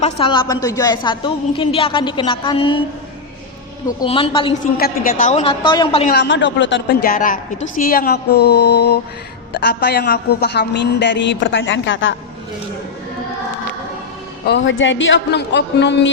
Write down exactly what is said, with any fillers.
Pasal delapan puluh tujuh ayat satu mungkin dia akan dikenakan hukuman paling singkat tiga tahun atau yang paling lama dua puluh tahun penjara. Itu sih yang aku apa yang aku pahamin dari pertanyaan kakak. Oh, jadi oknum-oknum